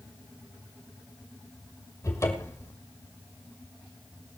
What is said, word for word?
(no speech)